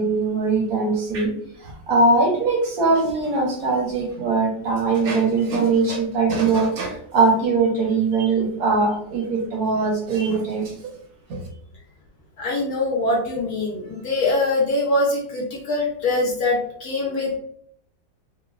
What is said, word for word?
you read and see. Uh, it makes uh, me nostalgic for a time when information felt more uh, curated, even if, uh, if it was limited. I know what you mean. They, uh, there was a critical test that came with